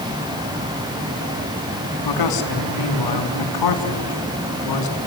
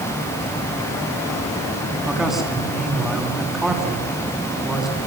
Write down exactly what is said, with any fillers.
Because, you know, I'm confident.